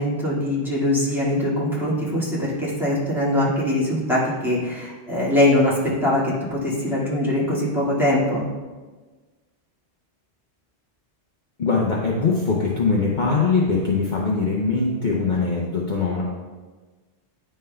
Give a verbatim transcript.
di gelosia nei tuoi confronti, forse perché stai ottenendo anche dei risultati che, ehm, lei non aspettava che tu potessi raggiungere in così poco tempo? Guarda, è buffo che tu me ne parli perché mi fa venire in mente un aneddoto, no?